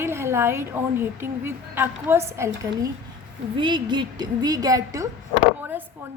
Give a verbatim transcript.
halide on heating with aqueous alkali, we get we get corresponding